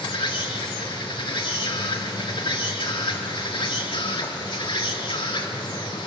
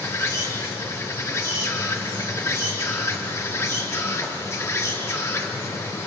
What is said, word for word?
(no speech)